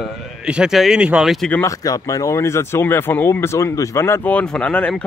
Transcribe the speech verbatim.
Ich hätte ja eh nicht mal richtige Macht gehabt. Meine Organisation wäre von oben bis unten durchwandert worden von anderen M K.